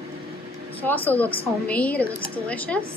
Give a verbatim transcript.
This also looks homemade. It looks delicious.